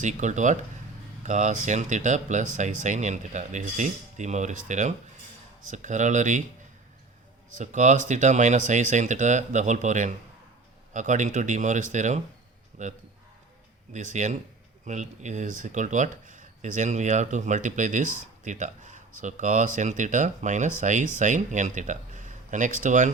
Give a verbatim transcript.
is equal to what? Cos n theta plus psi sin n theta. This is the De Moivre's theorem. So corollary, so cos theta minus psi sin theta the whole power n. According to De Moivre's theorem, that this n is equal to what? This n we have to multiply this theta. So cos n theta minus psi sin n theta. The next one,